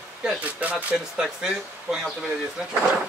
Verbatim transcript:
Gerçekten Akdeniz taksi Konyaaltı Belediyesi'ne çok